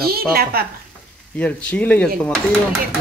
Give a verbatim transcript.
y papa. La papa. Y el chile y el, y el tomatillo.